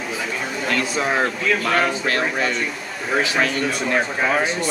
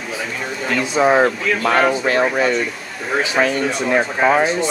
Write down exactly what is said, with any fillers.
These are model railroad trains in their cars.